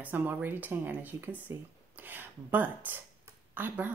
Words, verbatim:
I'm already tan, as you can see, but I burn.